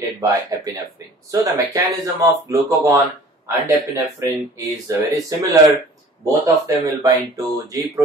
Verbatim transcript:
by epinephrine. So the mechanism of glucagon and epinephrine is very similar. Both of them will bind to G protein.